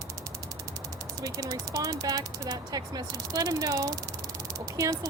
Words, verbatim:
So we can respond back to that text message. Let them know. We'll cancel